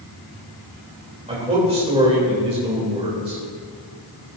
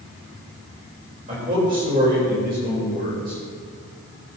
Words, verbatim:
I quote the story in his own words.